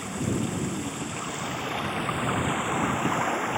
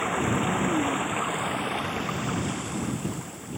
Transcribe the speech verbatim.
(no speech)